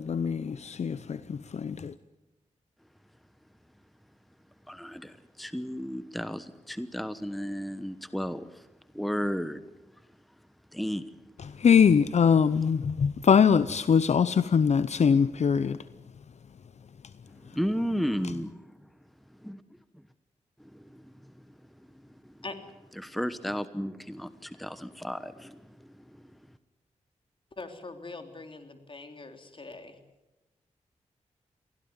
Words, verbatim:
Let me see if I can find it. Oh no, I got it. two thousand, two thousand twelve. Word. Dang. Hey, um, Violets was also from that same period. Mmm. Their first album came out in two thousand five. They're for real bringing the bangers today.